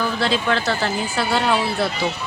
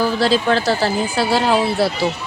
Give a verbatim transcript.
जबाबदारी पडतात आणि सगळं राहून जातो.